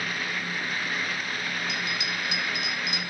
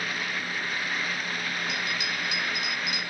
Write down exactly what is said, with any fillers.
(no speech)